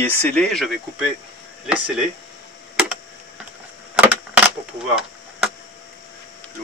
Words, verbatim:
est scellé, je vais couper les scellés pour pouvoir